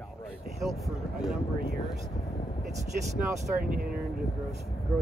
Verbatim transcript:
Right. It held for a number of years. It's just now starting to enter into the growth, growth